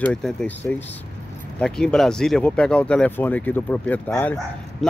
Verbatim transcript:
oitenta e seis. Tá aqui em Brasília. Eu vou pegar o telefone aqui do proprietário. Na